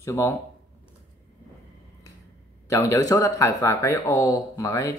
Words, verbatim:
Số bốn. Chọn chữ số thích hợp vào cái ô mà cái